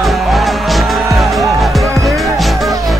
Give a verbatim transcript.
(no speech)